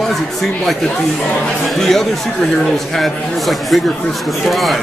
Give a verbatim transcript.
It seemed like that the the other superheroes had, it was like bigger fish to fry.